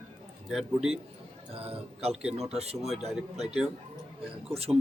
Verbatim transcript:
dead body কালকে নটার সময় ডাইরেক্ট ফ্লাইটে খুব